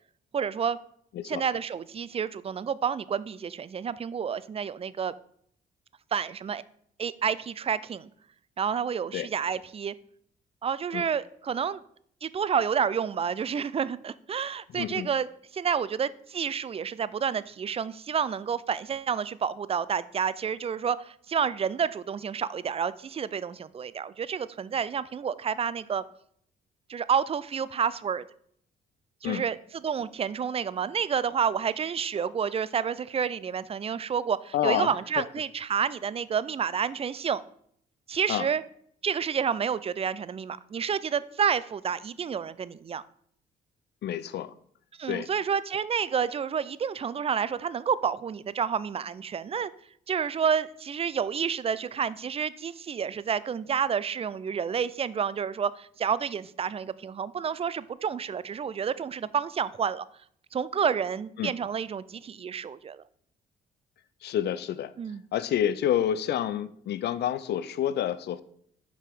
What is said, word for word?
或者说没错。现在的手机其实主动能够帮你关闭一些权限，像苹果现在有那个反什么 A IP tracking，然后它会有虚对。假 IP，哦，就嗯。是可能也多少有点儿用吧，就是所以这嗯嗯。个现在我觉得技术也是在不断地提升，希望能够反向地去保护到大家。其实就是说希望人的主动性少一点儿，然后机器的被动性多一点儿。我觉得这个存在就像苹果开发那个就是 auto fill password，就嗯。是自动填充那个嘛，那个的话我还真学过，就是 cybersecurity 里面曾经说过，有一个网啊。站可以查你的那个密码的安全性。其啊。实这个世界上没有绝对安全的密码，你设计得再复杂，一定有人跟你一样。没错，嗯，所以对。说其实那个就是说一定程度上来说，它能够保护你的账号密码安全。那就是说其实有意识地去看，其实机器也是在更加地适用于人类现状，就是说想要对隐私达成一个平衡。不能说是不重视了，只是我觉得重视的方向换了，从个人变成嗯。了一种集体意识，我觉得。是的是的，嗯。而且就像你刚刚所说的所